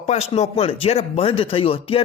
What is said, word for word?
કપાસનો પણ જ્યારે બંધ થયો ત્યારે